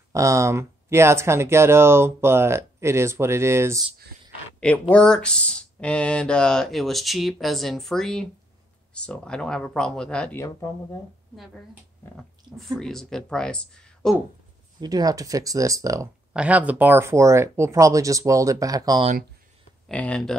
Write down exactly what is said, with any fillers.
Um, yeah, it's kind of ghetto, but it is what it is. It works, and uh, it was cheap, as in free. So I don't have a problem with that. Do you have a problem with that? Never. Yeah, free is a good price. Oh, we do have to fix this, though. I have the bar for it. We'll probably just weld it back on and... Uh,